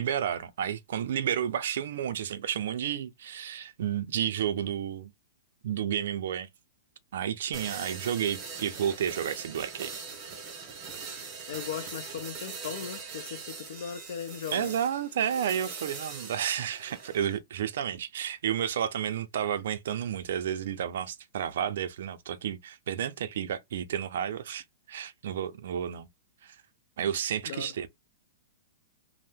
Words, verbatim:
liberaram. Aí quando liberou, eu baixei um monte, assim, baixei um monte de, de jogo do, do Game Boy. Aí tinha, aí joguei e voltei a jogar esse Black aí. Eu gosto, mas toma um tempão, né? Porque você fica toda hora querendo jogar. Exato, é, aí eu falei, não, não dá. Eu- Justamente. E o meu celular também não tava aguentando muito, às vezes ele dava umas travadas, aí eu falei, não, tô aqui perdendo tempo e, ga- e tendo raiva, não vou, não vou não. Aí eu sempre Da quis hora. ter.